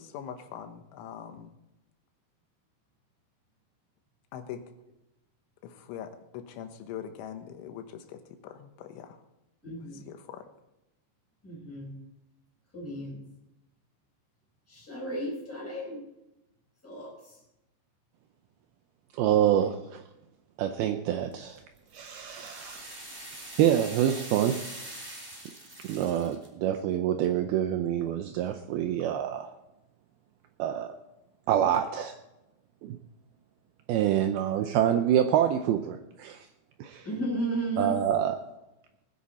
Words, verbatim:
So much fun. Um, I think if we had the chance to do it again, it would just get deeper. But yeah, mm-hmm. I was here for it. Mm-hmm. Cool beans. Sharif, darling, thoughts? Oh, I think that, yeah, it was fun. Uh, definitely what they were giving me was definitely uh, uh, a lot. And I was trying to be a party pooper. uh,